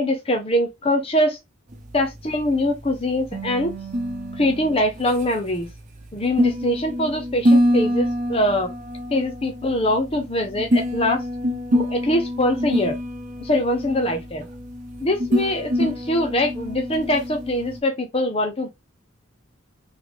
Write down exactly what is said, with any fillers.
discovering cultures, testing new cuisines, and creating lifelong memories. Dream destination for those special places, uh, places people long to visit at last, at least once a year. Sorry, once in the lifetime. This may include like different types of places where people want to